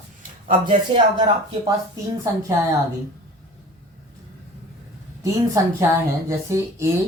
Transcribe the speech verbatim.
अब जैसे अगर आपके पास तीन संख्याएं आ गई, तीन संख्याएं हैं, जैसे एक,